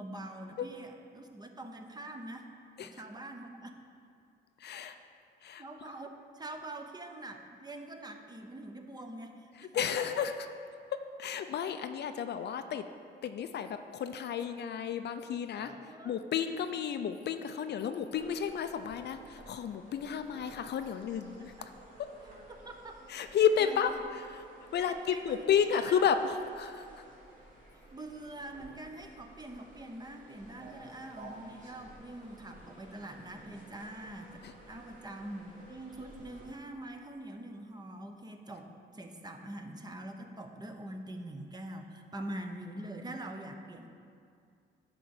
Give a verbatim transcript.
เบาๆนะพี่รู้สึกว่าตรงกันข้ามนะชาวบ้านเช้าเบาเช้าเบาเที่ยงหนักเย็นก็หนักอีกมันถึงจะบวมไงไม่อันนี้อาจจะแบบว่าติดติดนิสัยแบบคนไทยไงบางทีนะหมูปิ้งก็มีหมูปิ้งกับข้าวเหนียวแล้วหมูปิ้งไม่ใช่ไม้สองไม้นะขอหมูปิ้งห้าไม้ค่ะข้าวเหนียวหนึ่งพี่เป็นปั๊บเวลากินหมูปิ้งอ่ะคือแบบเบื่อเหมือนกันให้ขอเปลี่ยนขอเปลี่ยนบ้างเปลี่ยนบ้างเลยอ้าววันนี้ก็วิ่งขับออกไปตลาดนัดเลยจ้าเอาประจำวิ่งชุดหนึ่งห้าไม้ข้าวเหนียวหนึ่งห่อโอเคจบเสร็จสับอาหารเช้าแล้วก็ตบด้วยโอวัลตินหนึ่งแก้วประมาณนี้เลยถ้าเราอยากเปลี่ยน